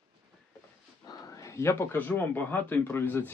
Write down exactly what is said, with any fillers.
Я покажу вам багато імпровізаційних